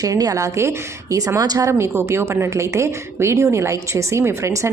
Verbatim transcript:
చేయండి. అలాగే ఈ సమాచారం మీకు ఉపయోగపడినట్లయితే వీడియోని లైక్ చేసి మీ ఫ్రెండ్స్ అండ్